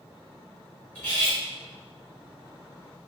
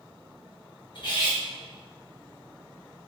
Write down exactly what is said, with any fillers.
(no speech)